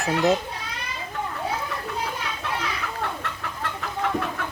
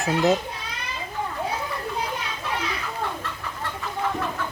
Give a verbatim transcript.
সুন্দর।